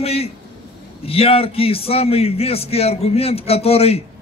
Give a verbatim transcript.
Самый яркий, самый веский аргумент, который